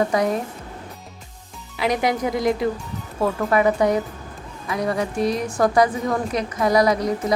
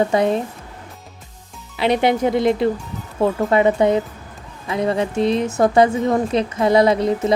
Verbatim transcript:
करत आहे आणि त्यांचे रिलेटिव्ह फोटो काढत आहेत आणि बघा ती स्वतःच घेऊन केक खायला लागली. तिला